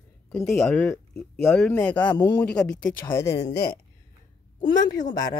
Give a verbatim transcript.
근데 열, 열매가 몽우리가 밑에 져야 되는데 꽃만 피고 말아요.